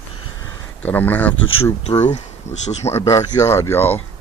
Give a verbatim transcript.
that I'm gonna have to troop through. This is my backyard, y'all.